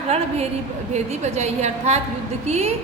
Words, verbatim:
रणभेदी भेदी बजाई है, अर्थात युद्ध की